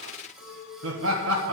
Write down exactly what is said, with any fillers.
(no speech)